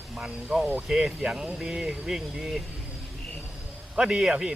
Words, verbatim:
มันก็โอเคเสียงดีวิ่งดีก็ดีอ่ะพี่